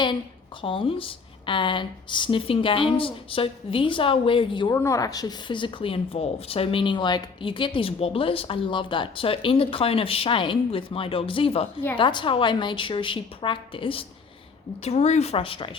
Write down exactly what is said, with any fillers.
And Kongs and sniffing games. Oh. So these are where you're not actually physically involved. So meaning like you get these wobblers. I love that. So in the cone of shame with my dog Ziva, yeah. that's how I made sure she practiced through frustration.